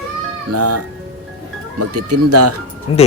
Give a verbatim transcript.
na magtitinda. Hindi.